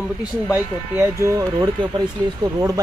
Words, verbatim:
competition bike होती है जो रोड के ऊपर, इसलिए इसको रोड बाइक